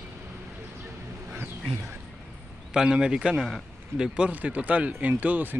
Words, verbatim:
Panamericana, deporte total en todo sentido.